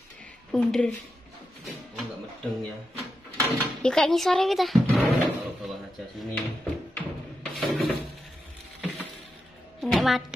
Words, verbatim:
Bunder. Oh, enggak medeng ya. Yuk kayak ngisore kita. Kalau bawah aja sini. Nek madu.